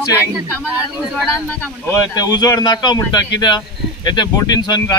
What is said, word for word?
उजवाड नाका म्हणटा कित्याक ते बोटीन